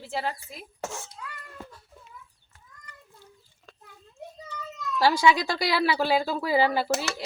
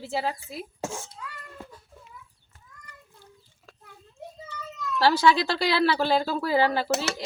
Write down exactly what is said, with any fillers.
ভিজা রাখছি। আমি শাকের তরকারি রান্না করলে এরকম করে রান্না করি,